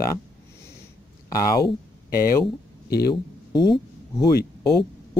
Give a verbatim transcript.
tá? Ao, el, eu, o, rui, ou